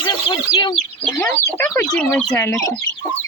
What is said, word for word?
Захотів. Хто хотів веселити?